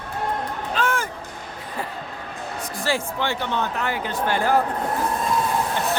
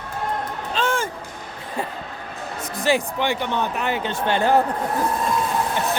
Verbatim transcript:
Oh! Excusez, c'est pas un commentaire que je fais là.